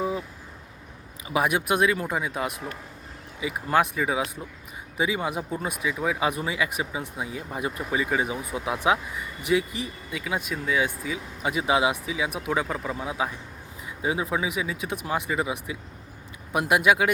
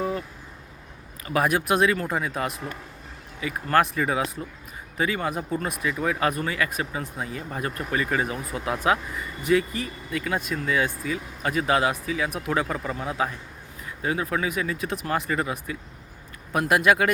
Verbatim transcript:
भाजपचा जरी मोठा नेता असलो, एक मास लीडर असलो, तरी माझा पूर्ण स्टेटवाईड अजूनही ॲक्सेप्टन्स नाही आहे भाजपच्या पलीकडे जाऊन स्वतःचा, जे की एकनाथ शिंदे असतील, अजितदादा असतील यांचा थोड्याफार प्रमाणात आहे. देवेंद्र फडणवीस हे निश्चितच मास लीडर असतील, पण त्यांच्याकडे